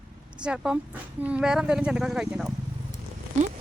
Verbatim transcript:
ചിലപ്പം വേറെ എന്തെങ്കിലും ചെന്തൊക്കെ കഴിക്കണ്ടാവും.